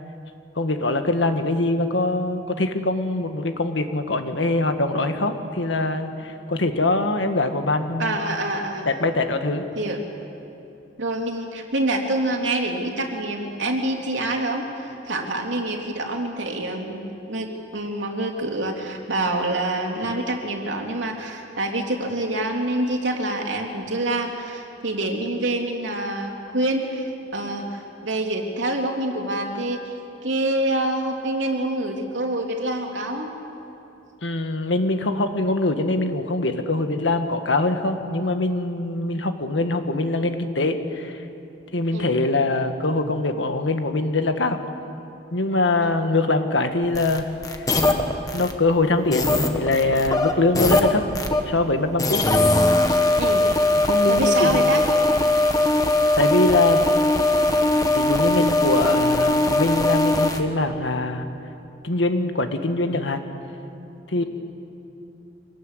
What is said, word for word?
công việc đó là cần làm những cái gì, và có có thích cái công một cái công việc mà có những cái hoạt động đó hay không, thì là có thể cho em gái của bạn À à à. test bay test đó thử. Hiểu. Rồi mình mình đã từng ờ, nghe đến cái trắc nghiệm em bê tê i không? Khám phá nghề nghiệp gì đó, mình thấy ờ, người ừm, mọi người cứ bảo là làm cái trắc nghiệm đó, nhưng mà tại vì chưa có thời gian nên chứ chắc là em cũng chưa làm. Thì để mình về mình là khuyên ờ, về dưới theo cái góc nhìn của bạn thì cái ờ, cái ngành ngôn ngữ thì cơ hội việc làm có cao không? Ừm, mình mình không học cái ngôn ngữ cho nên mình cũng không biết là cơ hội việc làm có cao hơn không, nhưng mà mình mình học của ngành học của mình là ngành kinh tế, thì mình thấy Ừ. là cơ hội công việc của ngành của mình rất là cao. Nhưng mà ngược lại một cái thì là nó cơ hội thăng tiến với lại à, mức lương nó rất là thấp so với mặt bằng chung. Ừ. Không những Vì như sao vậy ta? tại vì là ví dụ như ngành của mình là ngành bên mảng à, kinh doanh, quản trị kinh doanh chẳng hạn, thì